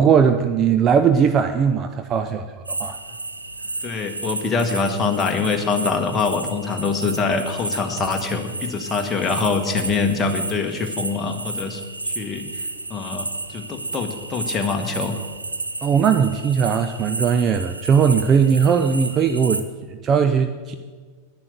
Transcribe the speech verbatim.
或者你来不及反应嘛，他发小球的话。对，我比较喜欢双打，因为双打的话，我通常都是在后场杀球，一直杀球，然后前面交给队友去封网，或者是去呃就斗斗斗前网球。哦，那你听起来还是蛮专业的。之后你可以，你可你可以给我教一些